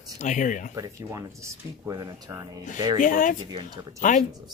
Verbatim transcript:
I hear you. But if you wanted to speak with an attorney, they're yeah, able to I've, give you interpretations I've, of